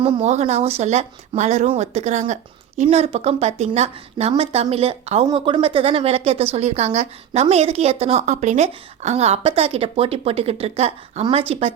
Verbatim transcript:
மோகனாவும் சொல்ல மலரும் ஒத்துக்கிறாங்க. இன்னொரு பக்கம் பார்த்திங்கன்னா நம்ம தமிழ் அவங்க குடும்பத்தை தானே விளக்கேற்ற சொல்லியிருக்காங்க, நம்ம எதுக்கு ஏற்றணும் அப்படின்னு அங்கே அப்பத்தா கிட்ட போட்டி போட்டுக்கிட்டு இருக்க அம்மாச்சி பார்த்து